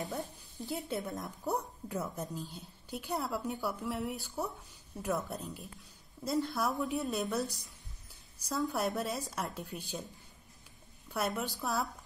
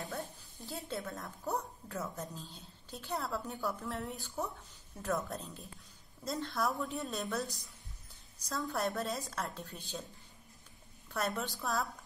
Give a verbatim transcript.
ये टेबल आपको ड्रॉ करनी है। ठीक है, आप अपनी कॉपी में भी इसको ड्रॉ करेंगे। Then how would you label some fibre as artificial. Fibres को आप